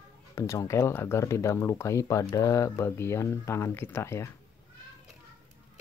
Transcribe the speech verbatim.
pencongkel agar tidak melukai pada bagian tangan kita ya.